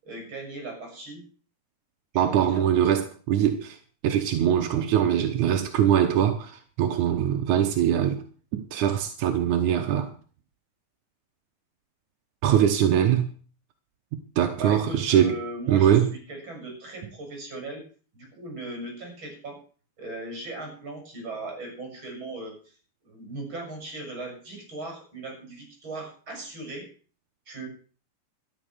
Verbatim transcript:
euh, gagné la partie. Par rapport à moi, il ne reste, oui, effectivement, je confirme, mais il ne reste que moi et toi. Donc, on va essayer euh, de faire ça d'une manière euh, professionnelle. Bah D'accord, écoute, j'ai... euh, moi je Oui, suis quelqu'un de très professionnel, du coup ne, ne t'inquiète pas. Euh, j'ai un plan qui va éventuellement euh, nous garantir la victoire, une, une victoire assurée. Tu